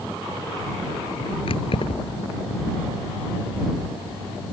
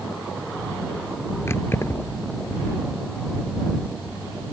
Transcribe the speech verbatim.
(no speech)